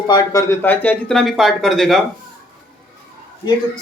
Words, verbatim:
part कर देता है, चाहे जितना भी पार्ट कर देगा, ये